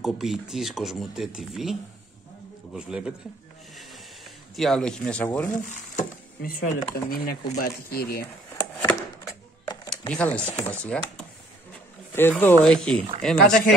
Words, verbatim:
Κοποιητής Κοσμοτέ τι βι, όπως βλέπετε. Τι άλλο έχει μέσα, αγόρι μου? Μισό λεπτό, μην ακουμπάτε, κύριε. Μην χαλάσει η συσκευασία. Εδώ έχει ένα